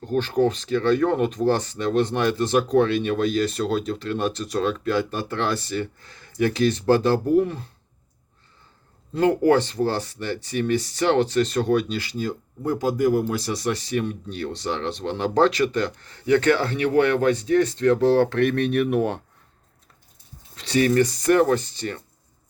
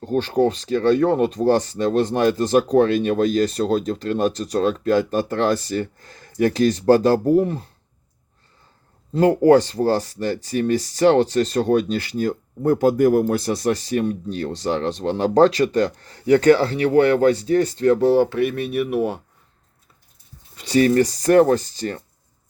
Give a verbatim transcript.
Грушковський район. От, власне, ви знаєте, за Коренєва є сьогодні в тринадцять сорок п'ять на трасі якийсь бадабум. Ну, ось, власне, ці місця, оце сьогоднішні, ми подивимося за сім днів. Зараз вона, бачите, яке огневое воздействие було примінено в цій місцевості.